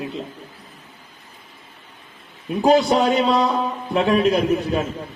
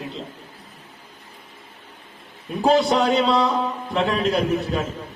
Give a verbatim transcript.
ఇంకోసారి మా రంగారెడ్డి గారి గురించి కానీ